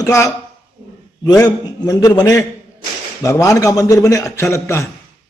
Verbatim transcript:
का जो है मंदिर बने, भगवान का मंदिर बने, अच्छा लगता है।